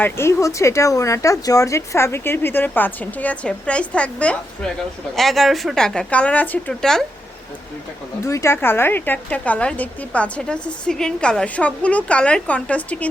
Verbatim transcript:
আর এই হচ্ছে এটা ওনাটা জর্জেট ফ্যাব্রিকের ভিতরে পাচ্ছেন, ঠিক আছে। প্রাইস থাকবে এগারোশো টাকা। কালার আছে টোটাল দুইটা কালার, এটা একটা কালার দেখতেই পাচ্ছেন, এটা হচ্ছে সি গ্রিন কালার। সবগুলো কালার কন্ট্রাস্টে